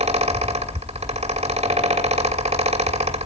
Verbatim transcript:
(no speech)